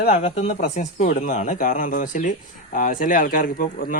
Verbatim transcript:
അത് അകത്തുനിന്ന് pressing screw ഇടുന്നതാണ്. കാരണം എന്താണെന്ന് വെച്ചാൽ ചില ആൾക്കാർക്ക് ഇപ്പോൾ